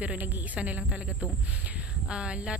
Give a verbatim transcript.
pero nag-iisa na lang talaga tong uh, lot